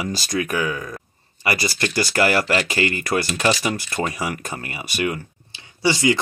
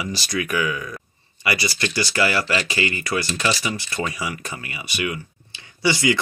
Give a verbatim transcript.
Sunstreaker. I just picked this guy up at Katie Toys and Customs. Toy Hunt coming out soon. This vehicle